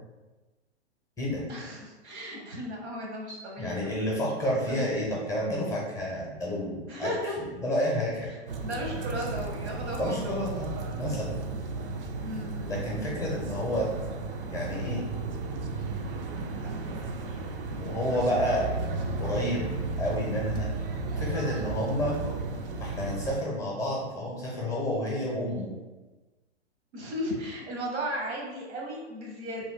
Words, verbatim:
إيه ده؟ لأ هو ده مش طبيعي. يعني اللي فكّر فيها إيه، طب كان ادّى له فاكهة، ادّى له أكل، ادّى له أي حاجة. ادّى له شوكولاتة وياخد ادّى له أهو. شوكولاتة مثلًا. إمم. لكن فكرة إن هو يعني إيه وهو بقى قريّب أوي منها، فكرة إن هُم ما إحنا هنسافر مع بعض، فهو مسافر هو وهي وأمه. الموضوع عادي أوي بزيادة.